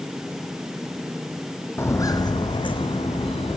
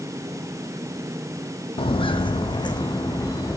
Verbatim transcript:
(no speech)